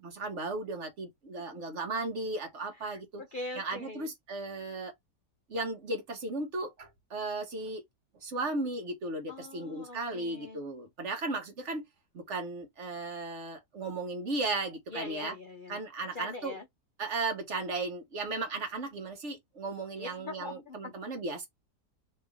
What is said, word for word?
misalkan bau dia nggak tid nggak nggak nggak mandi atau apa gitu, Oke yang ada oke. terus, eee, yang jadi tersinggung tuh, eee, si suami gitu loh, dia tersinggung Oh, sekali oke. gitu. Padahal kan maksudnya kan bukan, eee, ngomongin dia gitu Iya kan iya ya, iya iya. kan Bercanda anak-anak tuh ya? heeh, bercandain ya memang anak-anak gimana sih ngomongin Iya. yang yang teman-temannya bias